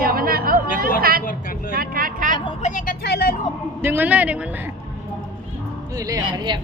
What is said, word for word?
เดี๋ยวมันมาเอาขาดขาดขาดขาดของพญากันชัยเลยลูกดึงมันมาดึงมันมา คือเล่นมาเทียบ